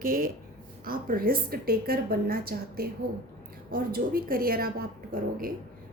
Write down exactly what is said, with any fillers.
कि आप risk taker बनना चाहते हो और जो भी करियर आप ऑप्ट करोगे